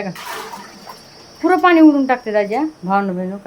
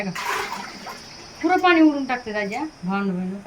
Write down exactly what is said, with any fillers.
पुरं पाणी उडून टाकते राजा भावना बहिणू.